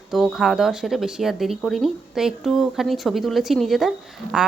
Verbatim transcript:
তো খাওয়া দাওয়া সেরে বেশি আর দেরি করিনি, তো একটুখানি ছবি তুলেছি নিজেদের। আর